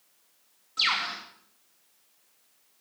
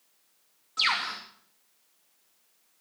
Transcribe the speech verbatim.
(no speech)